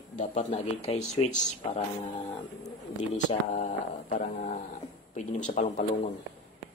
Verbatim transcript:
dapat nagay kay switch para nga dili siya para nga pwede nim sa palong-palongon.